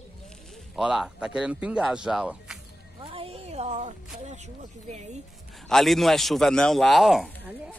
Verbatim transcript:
Ó lá, tá querendo pingar já, ó. Aí, ó. Olha a chuva que vem aí. Ali não é chuva não, lá, ó. Ali é